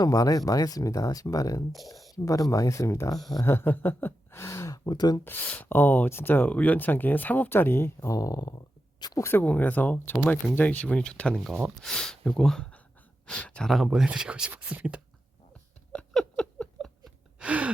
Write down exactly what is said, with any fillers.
망했, 망했습니다. 신발은. 신발은 망했습니다. 아무튼 어 진짜 우연치 않게 삼 홉짜리 어 축복세공을 해서 정말 굉장히 기분이 좋다는 거, 요거 자랑 한번 해드리고 싶었습니다.